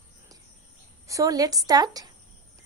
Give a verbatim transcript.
So let's start.